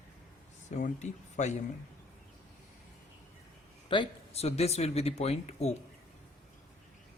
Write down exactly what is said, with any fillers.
seventy-five millimeters, right? So this will be the point O.